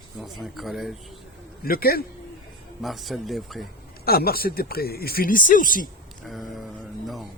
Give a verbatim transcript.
Dans un collège. Lequel? Marcel Desprez. Ah, Marcel Desprez. Il fait lycée aussi? Euh, non.